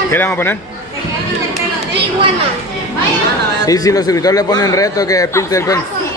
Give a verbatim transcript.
¿Qué le vamos a poner? Iguana. ¿Y si los suscriptores le ponen reto que pinte el pelo?